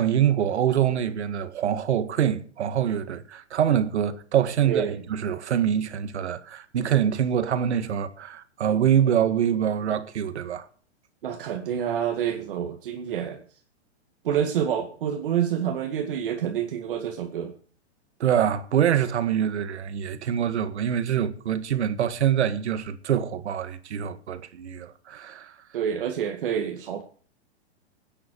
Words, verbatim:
英国、欧洲那边的皇后 Queen 皇后乐队，他们的歌到现在也嗯，就是风靡全球的。你肯定听过他们那首呃《We Will We Will Rock You》，对吧？那肯定啊，这首经典，不认识我，不不认识他们的乐队，也肯定听过这首歌。对啊，不认识他们乐队的人也听过这首歌，因为这首歌基本到现在依旧是最火爆的几首歌之一了。对，而且可以好